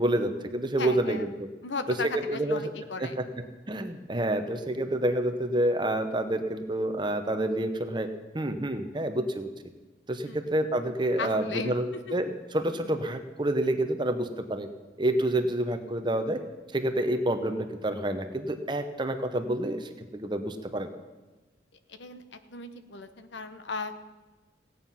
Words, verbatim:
বলে যাচ্ছে। কিন্তু সে হ্যাঁ, বোঝে নাই হ্যাঁ। কিন্তু। তো ভদ্রতার সেক্ষেত্রে খাতিরে আসলে দেখা যাচ্ছে অনেকেই করে। হ্যাঁ, তো সেক্ষেত্রে দেখা যাচ্ছে যে আ তাদের কিন্তু আ তাদের রিঅ্যাকশন হয়, "হুম, হুম, হ্যাঁ, বুঝছি, বুঝছি।" তো হুম, সেক্ষেত্রে তাদেরকে আ আসলে। বোঝানোর ক্ষেত্রে ছোট, ছোট ভাগ করে দিলে কিন্তু তারা বুঝতে পারে। A to Z যদি ভাগ করে দেওয়া যায়, সেক্ষেত্রে এই প্রবলেমটা কিন্তু আর হয় না। কিন্তু একটানা কথা বললে সেক্ষেত্রে কিন্তু আর বুঝতে পারে না। এ এটা কিন্তু একদমই ঠিক বলেছেন। কারণ আ